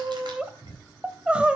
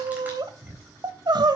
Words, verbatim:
(no speech)